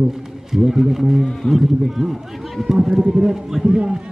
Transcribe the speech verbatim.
dua tiga main masih bergerak lepas tadi ke berat masih